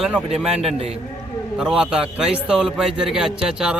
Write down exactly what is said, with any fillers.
ఒక డిమాండ్ అండి. తర్వాత క్రైస్తవులపై జరిగే అత్యాచారాలు